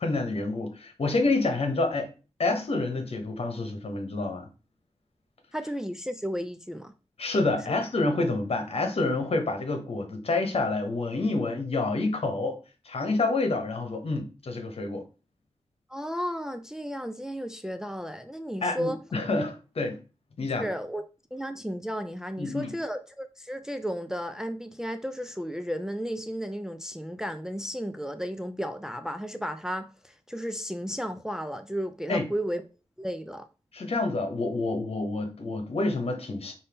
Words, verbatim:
困难的缘故。我先跟你讲一下，你知道哎 S 人的解读方式是什么，你知道吗？他就是以事实为依据吗？是的 ，S 人会怎么办 ？S 人会把这个果子摘下来，闻一闻，咬一口，尝一下味道，然后说，嗯，这是个水果。哦，这样，今天又学到了。那你哎，说，对，你讲，是我挺想请教你哈，你说这嗯嗯，就是这种的 M B T I 都是属于人们内心的那种情感跟性格的一种表达吧？它是把它就是形象化了，就是给它哎，归为类了。是这样子啊，我我我我我为什么挺